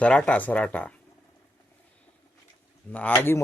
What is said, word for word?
सराटा सराटा आगी